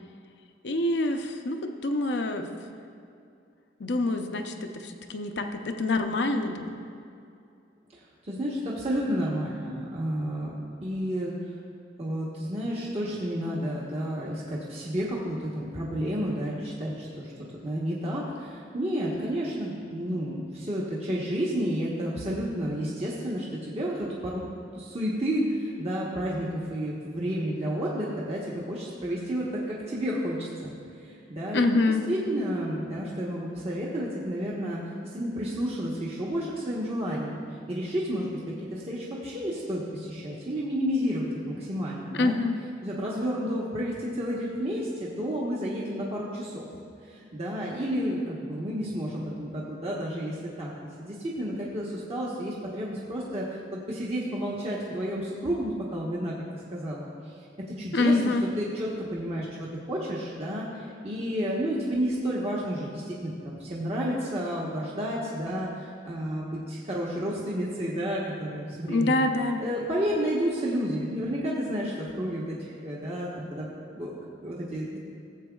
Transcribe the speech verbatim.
И, ну, вот думаю, думаю, значит, это всё-таки не так, это это нормально, думаю. Ты знаешь, это абсолютно нормально. А, и, э, ты знаешь, точно не надо, да, искать в себе какую-то там проблему, да, или считать, что что-то, да, не так. Нет, конечно, ну, всё это часть жизни, и это абсолютно естественно, что тебе вот в эту пору суеты, да, праздников и времени для отдыха, да, тебе хочется провести вот так, как тебе хочется. Да, и Мгм. действительно, да, что я могу посоветовать, это, наверно, действительно прислушиваться еще больше к своим желаниям и решить, может быть, какие-то встречи вообще не стоит посещать или минимизировать их максимально, да. Мгм. То есть вот раз мы готовы провести целый день вместе, то мы заедем на пару часов, да, или как бы мы не сможем в этом году, да, даже если так. Если действительно накопилась усталость и есть потребность просто вот посидеть, помолчать вдвоем с супругом с бокалом вина, как ты сказала, это чудесно, что Мгм. ты четко понимаешь, чего ты хочешь, да, и, ну, и тебе не столь важно уже действительно там всем нравиться, угождать, да, а, быть хорошей родственницей, да, которая всё время Да-да. Э, поверь, найдутся люди. Наверняка ты знаешь, что в круге вот этих, э, да, там, когда, вот эти